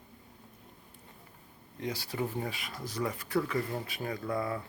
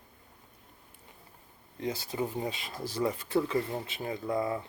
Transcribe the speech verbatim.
jest również zlew tylko i wyłącznie dla